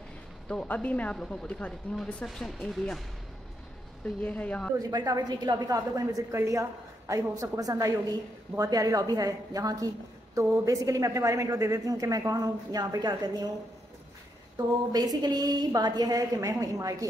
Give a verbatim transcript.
तो अभी मैं आप लोगों को दिखा देती हूँ रिसेप्शन एरिया। तो ये है यहाँ तो जिबल टावर थ्री की लॉबी का आप लोगों ने विजिट कर लिया। आई होप सबको पसंद आई होगी। बहुत प्यारी लॉबी है यहाँ की। तो बेसिकली मैं अपने बारे में इंट्रो दे देती हूँ कि मैं कौन हूँ, यहाँ पे क्या कर रही हूँ। तो बेसिकली बात यह है कि मैं हूँ ईमार की